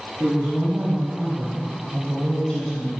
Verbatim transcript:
It was one of my father, I always